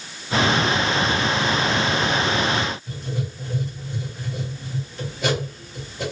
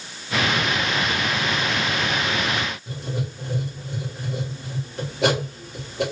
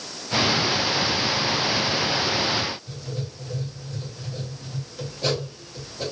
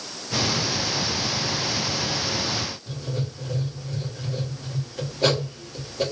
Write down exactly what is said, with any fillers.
(no speech)